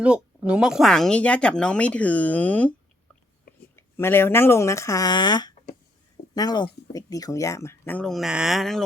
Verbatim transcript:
ลูกหนูมาขวางนี่ย่าจับน้องไม่ถึงมาเร็วนั่งลงนะคะนั่งลงเด็กดีของย่ามานั่งลงนะนั่งลง